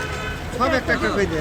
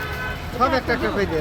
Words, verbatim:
সব একটা একটা করে